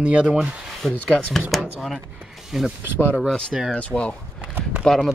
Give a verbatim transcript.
the other one, but it's got some spots on it and a spot of rust there as well. Bottom of